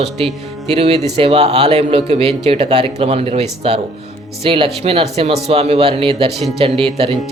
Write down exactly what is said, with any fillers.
గోష్ఠి తిరువీధి సేవ ఆలయంలోకి వేంచేయుట కార్యక్రమాన్ని నిర్వహిస్తారు. శ్రీ లక్ష్మీ నరసింహస్వామి వారిని దర్శించండి, తరించండి.